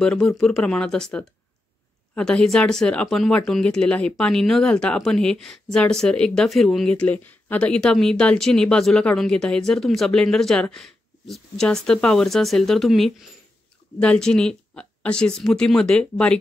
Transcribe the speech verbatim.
भर भरपूर प्रमाणात असतात. आता हे जाडसर आपण वाटून घेतलेलं आहे. पाणी न घालता आपण हे जाडसर एकदा फिरवून घेतले. आता इथं मी दालचिनी बाजूला काढून घेत आहे. जर तुमचा ब्लेंडर जार जास्त पॉवरचा असेल तर तुम्ही दालचिनी अशी स्मूथीमध्ये बारीक